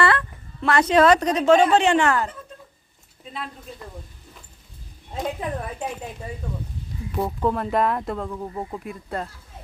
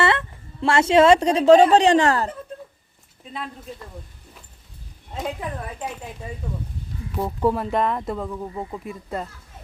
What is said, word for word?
मासे होत कधी बरोबर येणार. बोको म्हणता तो बघ बोको फिरता